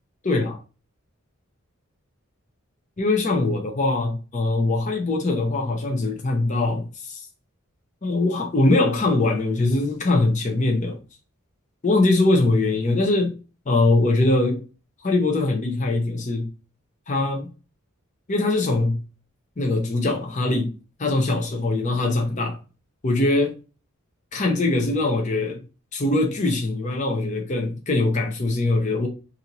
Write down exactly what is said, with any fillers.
对啦，因为像我的话，呃，我哈利波特的话，好像只看到，呃，我好我没有看完的，我其实是看很前面的，我忘记是为什么原因了。但是，呃，我觉得哈利波特很厉害一点是，他，因为他是从那个主角嘛，哈利，他从小时候演到他长大，我觉得看这个是让我觉得除了剧情以外，让我觉得更更有感触，是因为我觉得我